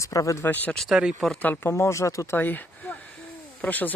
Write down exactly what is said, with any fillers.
Sprawy dwadzieścia cztery i portal Pomorza. Tutaj proszę